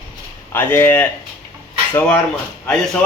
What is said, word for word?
આજે સવારમાં આજે સવાર